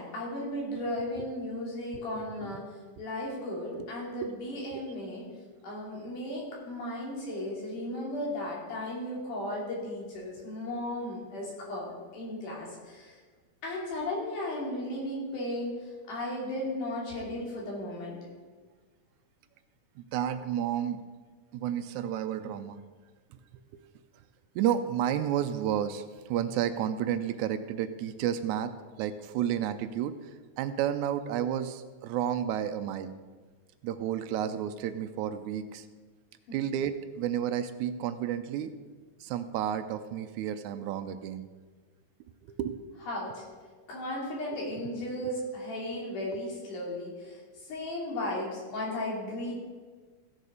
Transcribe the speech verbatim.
I will be driving music on uh, Life Good, and the B M may um, make mine says, remember that time you called the teachers, mom has called in class. And suddenly I am relieving pain I did not schedule for the moment. That mom one is survival drama. You know, mine was worse. Once I confidently corrected a teacher's math, like full in attitude, and turned out I was wrong by a mile. The whole class roasted me for weeks. Till date, whenever I speak confidently, some part of me fears I'm wrong again. Ouch. Confident angels hail very slowly. Same vibes once I greet